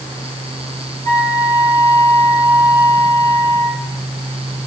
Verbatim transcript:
(no speech)